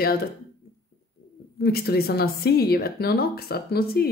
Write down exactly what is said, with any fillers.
sieltä, miksi tuli sana siivet, ne on oksat, no siivet.